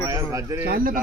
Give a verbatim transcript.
ਆਇਆ ਸਾਜਰੇ